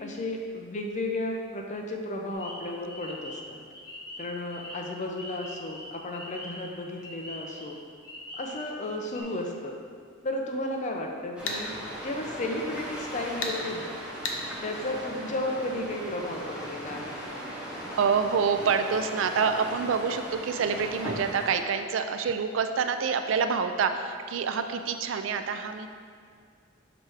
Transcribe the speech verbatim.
असे वेगवेगळ्या प्रकारचे प्रभाव आपल्यावर पडत असतात. कारण अ, आजूबाजूला असो, आपण आपल्या घरात बघितलेलं असो, असं अ, सुरू असतं. तर तुम्हाला काय वाटतं, की जेव्हा सेलिब्रिटी स्टाईल येते ना, त्याचा तुमच्यावर कधी काही प्रभाव पडलेला आहे? अ, हो, पडतोच ना. आता आपण बघू शकतो, की सेलिब्रिटी म्हणजे आता काही-काहींचं असे लूक असताना ते आपल्याला भावता, की हा किती छान आहे. आता हा मी